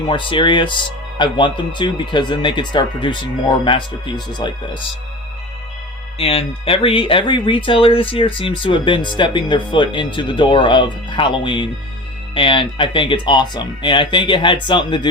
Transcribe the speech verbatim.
more serious. I want them to, because then they could start producing more masterpieces like this. And every every retailer this year seems to have been stepping their foot into the door of Halloween. And I think it's awesome. And I think it had something to do